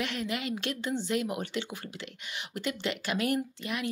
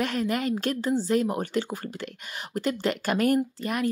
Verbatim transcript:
ده ناعم جدا زي ما قلت لكم في البدايه، وتبدا كمان يعني